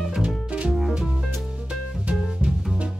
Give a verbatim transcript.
(no speech)